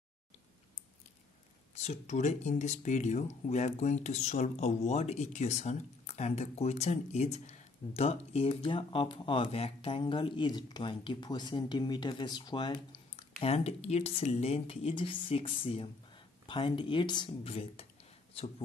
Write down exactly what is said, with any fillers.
So today in this video we are going to solve a word equation, and the question is the area of a rectangle is twenty-four centimeters square and its length is six centimeters. Find its breadth. So